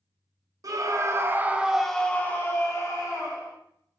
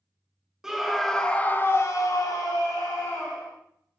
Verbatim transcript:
(no speech)